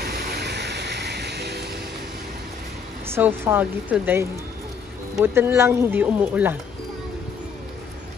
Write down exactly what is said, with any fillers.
So foggy today. Buti na lang hindi umuulan.